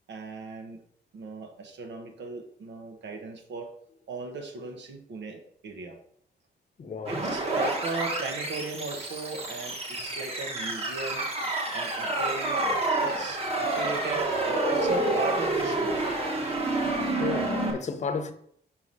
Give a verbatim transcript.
and uh, astronomical uh, guidance for all the students in Pune area. Wow. It's like a planetarium also, and it's like a museum and aquarium. It's if you look at, it's a part of the zoo. Yeah, it's a part of